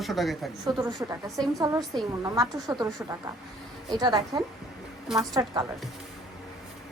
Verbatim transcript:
সতেরোশো টাকায় থাকবে সতেরোশো টাকা সেম সালোয়ার সেম ওড়না মাত্র সতেরোশো টাকা। এটা দেখেন মাস্টার্ড কালার